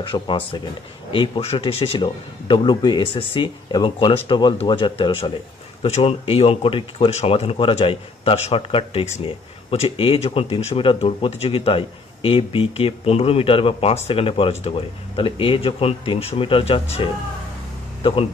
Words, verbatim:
একশো পাঁচ সেকেন্ড। এই প্রশ্নটি এসেছিল ডব্লিউবিএসএসসি এবং কনস্টেবল দু হাজার তেরো সালে। তো চলুন এই অঙ্কটি কী করে সমাধান করা যায় তার শর্টকাট ট্রিক্স নিয়ে। বলছে এ যখন তিনশো মিটার দৌড় প্রতিযোগিতায় এ বি কে পনেরো মিটার বা পাঁচ সেকেন্ডে পরাজিত করে, তাহলে এ যখন তিনশো মিটার যাচ্ছে তখন